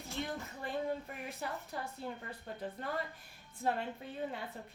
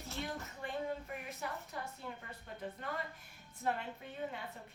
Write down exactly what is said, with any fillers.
You claim them for yourself, tell us the universe what does not. It's not meant for you, and that's okay.